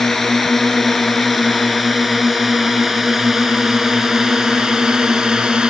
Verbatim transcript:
(no speech)